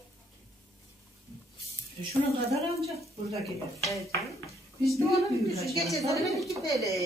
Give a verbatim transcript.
Şunu kadar ancak buradaki ev. Evet. Biz de onu geçen sene iki T L